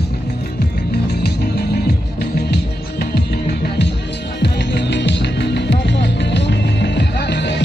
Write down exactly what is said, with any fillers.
(no speech)